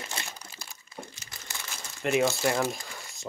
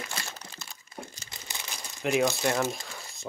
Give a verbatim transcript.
video stand. So